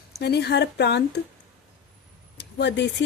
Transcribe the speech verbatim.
यानी हर प्रांत व देशी